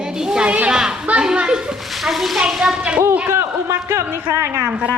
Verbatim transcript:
ดีใจขนาดเบิ้งมาอันนี้ใจเกือบจะอู้เกือบอู้มาเกือบนี่ขนาดงามขนาด